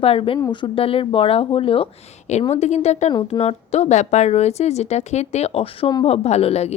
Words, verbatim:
পারবেন মুসুর ডালের বড়া হলেও এর মধ্যে কিন্তু একটা নতুনত্ব ব্যাপার রয়েছে যেটা খেতে অসম্ভব ভালো লাগে।